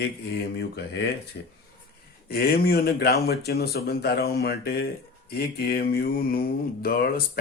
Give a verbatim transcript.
એક એએમયુ કહે છે. એએમયુ અને ગ્રામ વચ્ચેનો સંબંધ તારવવા માટે એક એએમયુનું દળ